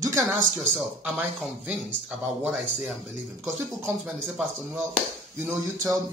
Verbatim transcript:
You can ask yourself, am I convinced about what I say and believe in? Because people come to me and they say, Pastor Noel, you know, you tell me,